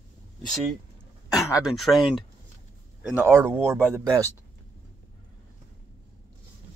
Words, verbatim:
You see, I've been trained in the art of war by the best.